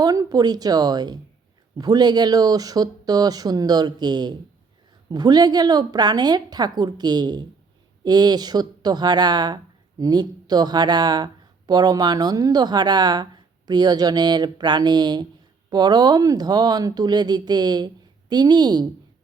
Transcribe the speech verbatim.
কোন পরিচয় ভুলে গেল সত্য সুন্দরকে, ভুলে গেল প্রাণের ঠাকুরকে। এ সত্যহারা নিত্যহারা পরমানন্দহারা প্রিয়জনের প্রাণে পরম ধন তুলে দিতে তিনি